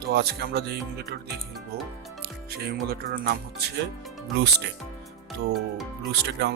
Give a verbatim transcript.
তো আজকে আমরা যে ইমুলেটর দিয়ে খেলবো সেই ইমুলেটরের নাম হচ্ছে ব্লুস্টেক। তো ব্লুস্টেক